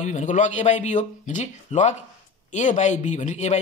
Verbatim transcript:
B भनेको log a by b हो, हुन्छ। log a by b भनेको a by